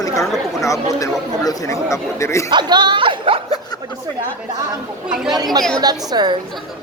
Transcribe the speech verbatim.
Ni karon na po ko naabot dahil wako kablo sa nang tabo diri. Agay! Pwede sir na, ang magulat sir.